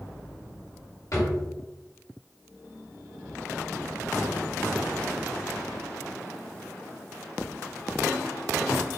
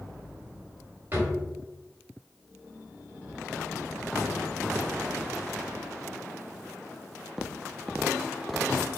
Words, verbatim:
(no speech)